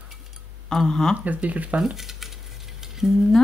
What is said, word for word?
Aha, jetzt bin ich gespannt. Na?